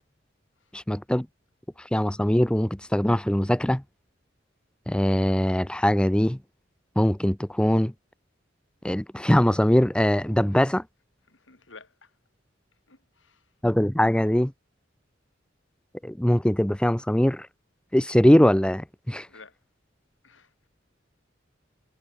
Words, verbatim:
مش مكتب، وفيها مسامير وممكن تستخدمها في المذاكرة. آه الحاجة دي ممكن تكون فيها مسامير، آه دباسة. لا. طب الحاجة دي ممكن تبقى فيها مسامير، السرير ولا؟ لا.